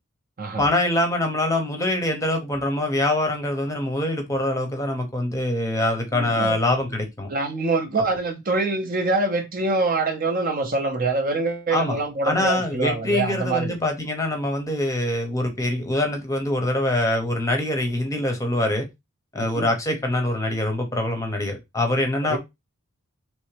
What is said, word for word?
ஆஹா. பணம் இல்லாம நம்மளால முதலீடு எந்த அளவுக்கு பண்றோமோ, வியாபாரங்கிறது வந்து நம்ம முதலீடு போடுற அளவுக்கு தான் நமக்கு வந்து அதுக்கான லாபம் கிடைக்கும். லாபமும் இருக்கும். அப் அதுல தொழில் ரீதியான வெற்றியும் அடைஞ்சோம்னு நம்ம சொல்ல முடியாது. வெறுங்கையில ஆமா. பணம் ஆனா போடக்கூடாதுன்னு சொல்லுவாங்க இல்லையா? அந்த வெற்றிங்கிறது வந்து மாதிரி. பார்த்தீங்கன்னா, நம்ம வந்து ஒரு பெரிய உதாரணத்துக்கு வந்து ஒரு தடவ ஒரு நடிகர் ஹிந்தில சொல்லுவாரு. அ ஒரு ம்ஹ்ம். அக்ஷய் கண்ணான்னு ஒரு நடிகர், ரொம்ப பிரபலமான நடிகர். அவரு என்னன்னா, சரி.